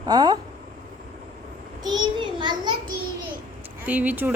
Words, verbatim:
TV మళ్ళీ TV TV చూడ